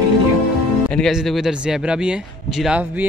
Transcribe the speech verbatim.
And guys देखो इधर zebra भी है, जिराफ भी है।